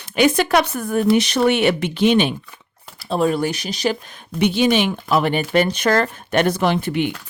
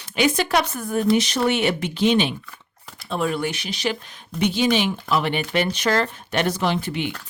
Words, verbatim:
Ace of Cups is initially a beginning of a relationship, beginning of an adventure that is going to be